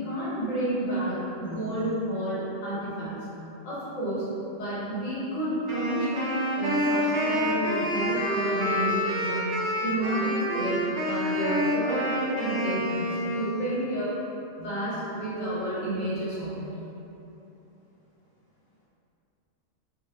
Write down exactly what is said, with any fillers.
can't bring back gold or artifacts, of course, but we could permission uh, subscribe to underground newspaper, demanding it on their overnight campaigns to print a vase with our images on it.